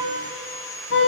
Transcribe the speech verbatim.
(no speech)